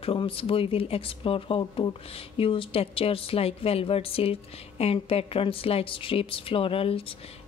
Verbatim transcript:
rooms, we will explore how to use textures like velvet, silk and patterns like strips, florals